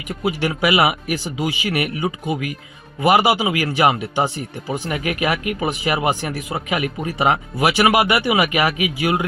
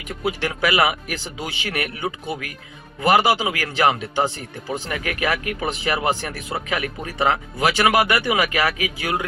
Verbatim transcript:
ਕੁਝ ਦਿਨ ਪਹਿਲਾਂ ਇਸ ਦੋਸ਼ੀ ਨੇ ਲੁੱਟ ਖੋਹੀ ਵਾਰਦਾਤ ਨੂੰ ਵੀ ਅੰਜਾਮ ਦਿੱਤਾ ਸੀ ਤੇ ਪੁਲਿਸ ਨੇ ਅੱਗੇ ਕਿਹਾ ਕਿ ਪੁਲਿਸ ਸ਼ਹਿਰ ਵਾਸੀਆਂ ਦੀ ਸੁਰੱਖਿਆ ਲਈ ਪੂਰੀ ਤਰ੍ਹਾਂ ਵਚਨਬੱਧ ਹੈ ਤੇ ਉਹਨਾਂ ਕਿਹਾ ਕਿ ਜਿਊਲਰੀ